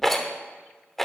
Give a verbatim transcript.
(no speech)